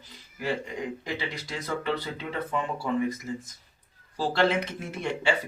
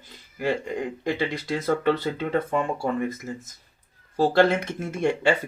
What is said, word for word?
At a distance of twelve centimetre form a convex lens. Focal length कितनी दी है, F